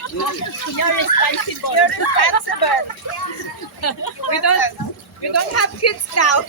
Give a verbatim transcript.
You're responsible. You're responsible. We don't we don't have kids now.